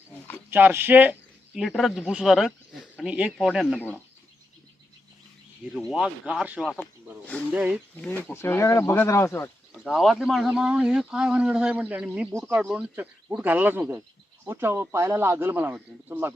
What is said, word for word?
चारशे लिटर भूसुधारक आणि एक फवारणी अन्नपूर्णा. हिरवा गार शिवाय असा बुंदे आहेत बघत राहा असं वाटतं. गावातली माणसं म्हणून हे काय भानगड साहेब म्हटले आणि मी बूट काढलो आणि बूट घालायलाच नव्हतं. पायाला लागल मला वाटतं.